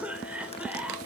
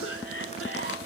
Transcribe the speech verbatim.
(no speech)